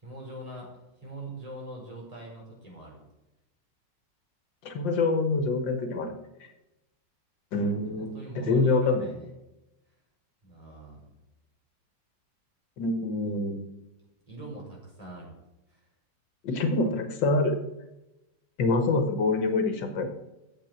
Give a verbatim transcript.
紐状な、紐状の状態の時もある。紐状の状態の時もある。うん。全然わかんない。あうん。色もたくさんある。色もたくさんある。え、ますますボールに覚えてきちゃったよ。